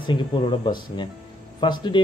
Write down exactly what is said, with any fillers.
സിംഗപ്പൂരോടെ buzzing first day